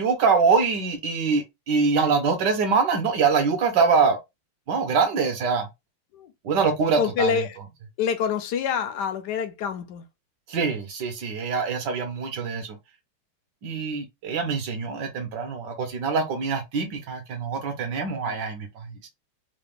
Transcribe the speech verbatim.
yuca hoy y y y a las dos, tres semanas, no, ya la yuca estaba, bueno, grande, o sea, una locura Porque total, le entonces. le conocía a lo que era el campo. Sí, sí, sí, ella ella sabía mucho de eso. Y ella me enseñó de temprano a cocinar las comidas típicas que nosotros tenemos allá en mi país.